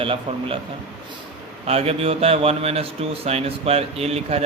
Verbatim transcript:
पहला फॉर्मूला था। आगे भी होता है one minus two sine square ए लिखा